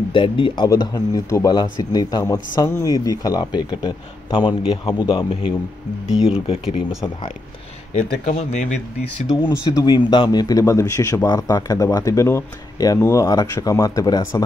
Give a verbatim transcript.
දැඩි අවධානයෙන් යුතුව බලා සිටින ඉතාමත් සංවේදී කලාපයකට තමන්ගේ හමුදා මෙහෙයුම් දීර්ඝ කිරීම සඳහායි. ඒත් එක්කම මේ වෙද්දී සිදු වුණු සිදුවීම් දා මේ පිළිබඳ විශේෂ වාර්තාවක් හදවා තිබෙනවා. ඒ අනුව ආරක්ෂක අමාත්‍යවරයා